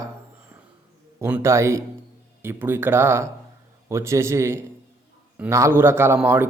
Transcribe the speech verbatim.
ఉంటాయి. ఇప్పుడు ఇక్కడ వచ్చేసి నాలుగు రకాల మామిడి